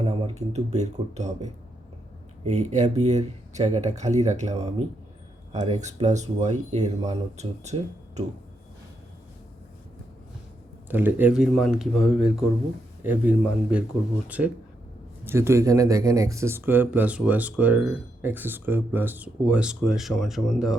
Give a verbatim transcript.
আমার কিন্তু বের করতে হবে। এই এ বি এর জায়গাটা খালি রাখলাম আমি, আর এক্স প্লাস ওয়াই এর মান হচ্ছে হচ্ছে টু। তাহলে এ বির মান কীভাবে বের করব? এ বির মান বের করব হচ্ছে, যেহেতু এখানে দেখেন x square plus Y square x square plus Y square সমান সমান দেওয়া